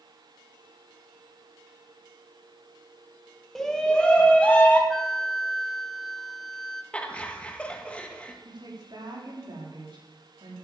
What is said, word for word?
It takes bag and baggage, and